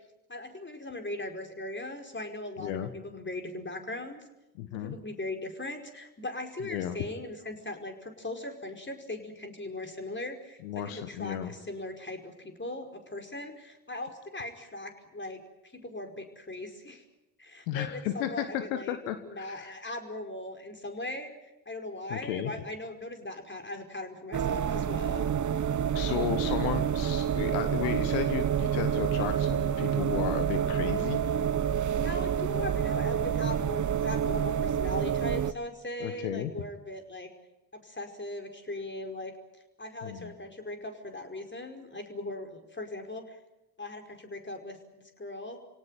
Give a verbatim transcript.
I, I think maybe because I'm in a very diverse area, so I know a lot of Yeah. different people from very different backgrounds. So people Mhm. can be very different. But I see what you're Yeah. saying in the sense that, like, for closer friendships, they do tend to be more similar. So I More tend to so attract yeah. a similar type of people, a person. I also think I attract like people who are a bit crazy. Maybe that's somewhat a bit like not abnormal in some way. I don't know why, Okay. but I know I've noticed that pat as a pattern for myself as well. So someone's uh, wait, you said you you tend to attract some people who are a bit crazy? Yeah, like people who have been a bit abnormal, abnormal personality types, I would say, like Okay. who are a bit like obsessive, extreme. Like I've had like certain Mm. friendship breakups for that reason. Like people who are, for example, I had a friendship breakup with this girl